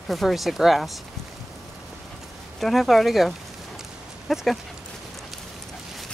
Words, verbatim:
Prefers the grass. Don't have far to go. Let's go.